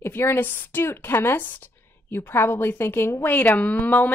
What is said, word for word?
If you're an astute chemist, you're probably thinking, wait a moment.